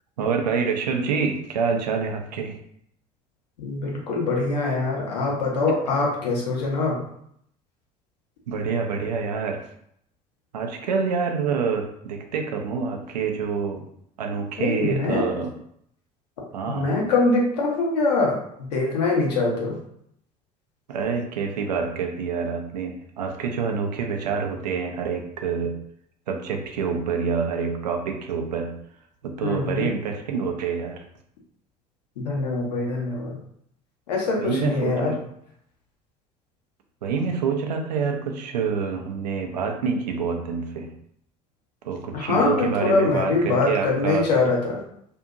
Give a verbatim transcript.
और भाई ऋषभ जी, क्या हाल चाल है आपके। बिल्कुल बढ़िया है यार। आप बताओ, आप कैसे हो जनाब? बढ़िया बढ़िया यार। आजकल यार अ, दिखते कम हो आपके जो अनोखे। नहीं, मैं आ, हाँ। मैं कम दिखता हूँ या देखना ही नहीं चाहते हो? अरे कैसी बात कर दी यार आपने। आपके जो अनोखे विचार होते हैं हर एक सब्जेक्ट के ऊपर या हर एक टॉपिक के ऊपर, वो तो बड़े हम्म। इंटरेस्टिंग होते हैं यार। धन्यवाद भाई, धन्यवाद। ऐसा वही कुछ मैं नहीं है सोच यार। वही मैं सोच रहा था यार, कुछ अ, हमने बात नहीं की बहुत दिन से, तो कुछ हाँ, चीज़ों के मैं बारे थोड़ा में मैं बात भी करके बात करना आपका। ही चाह रहा था।